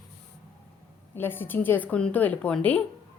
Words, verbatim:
ఇలా స్టిచ్చింగ్ చేసుకుంటూ వెళ్ళిపోండి.